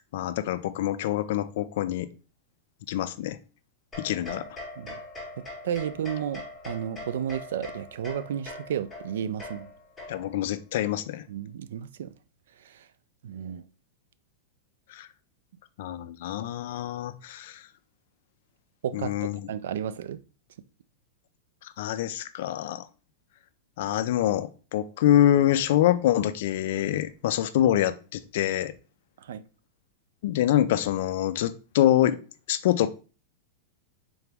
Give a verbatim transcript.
まあ、だから僕も共学の高校に行きますね。行けるなら。絶対自分もあの子供できたら、いや、共学にしとけよって言いますもん。いや、僕も絶対言いますね。うん、言いますよね。うん。あーなー。う他ってん。なんかあります？あーですか。ああ、でも、僕、小学校の時、まあ、ソフトボールやってて、はい。で、なんかその、ずっとスポーツを